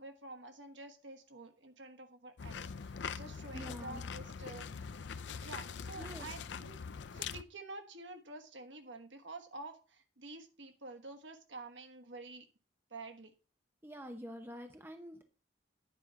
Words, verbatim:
performance and just they stole in front of our eyes, just showing up on Yeah. this. Uh, yeah, so I Yes. so we cannot, you know, trust anyone because of these people. Those were scamming very badly. Yeah, you're right. And